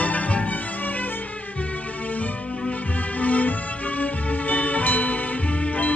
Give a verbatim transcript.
(no speech)